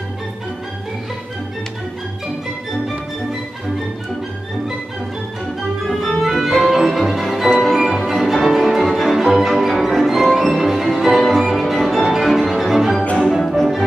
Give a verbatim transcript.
(no speech)